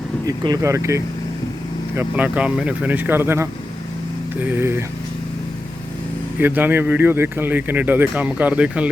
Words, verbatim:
Equal ਕਰਕੇ ਤੇ ਆਪਣਾ ਕੰਮ ਇਹਨੇ ਫਿਨਿਸ਼ ਕਰ ਦੇਣਾ। ਤੇ ਇੱਦਾਂ ਦੀਆਂ ਵੀਡੀਓ ਦੇਖਣ ਲਈ, ਕੈਨੇਡਾ ਦੇ ਕੰਮ ਕਾਰ ਦੇਖਣ ਲਈ